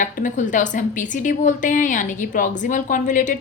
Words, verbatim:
tract में खुलता है उसे हम पीसीडी बोलते हैं, यानी कि प्रॉक्सिमल कॉन्वोल्यूटेड